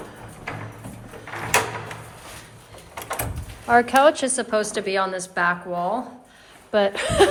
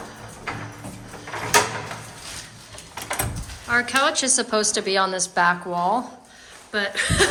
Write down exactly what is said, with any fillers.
Our couch is supposed to be on this back wall, but